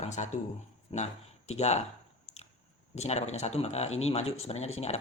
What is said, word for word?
kurang satu. Nah, tiga. Di sini ada paketnya satu, maka ini maju. Sebenarnya di sini ada